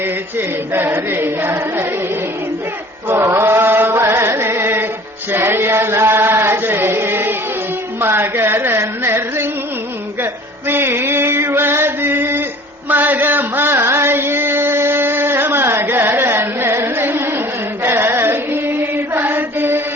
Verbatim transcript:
சிதறியலைந்து போவனே செயலாஜை மகர நெருங்க வீழ்வது மகமாய மகர நெருங்க